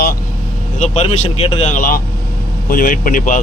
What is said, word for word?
ஏதோ பர்மிஷன் கேட்டிருக்காங்களாம், கொஞ்சம் வெயிட் பண்ணி பார்க்க.